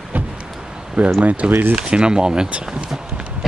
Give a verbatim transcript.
We are going to visit in a moment.